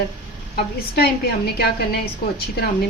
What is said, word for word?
अब इस टाइम पे हमने क्या करना है, इसको अच्छी तरह हमने